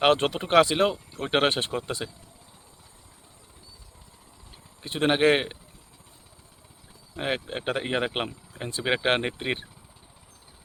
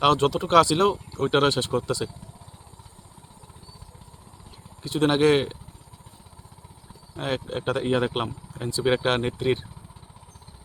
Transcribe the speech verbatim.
আর যতটুকু আসছিল ওইটারে শেষ করতেছে। কিছুদিন আগে একটা ইয়া দেখলাম এনসিপির একটা নেত্রীর